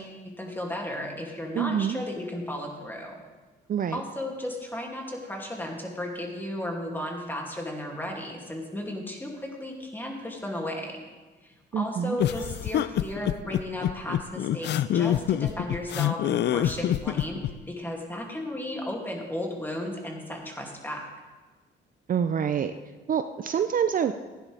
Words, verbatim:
make them feel better if you're not sure Mhm. that you can follow through. Right. Also, just try not to pressure them to forgive you or move on faster than they're ready, since moving too quickly can push them away. Also, Mhm. just steer clear of bringing up past mistakes just to defend yourself or shift blame, because that can reopen old wounds and set trust back. Right. Well, sometimes I